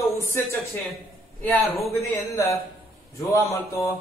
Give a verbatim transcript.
ઉત્સેચક છે એ આ રોગની અંદર જોવા મળતો